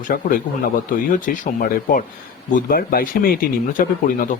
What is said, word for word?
উপসাগরে ঘূর্ণাবর্ত তৈরি হচ্ছে সোমবারের পর। বুধবার বাইশে মে এটি নিম্নচাপে পরিণত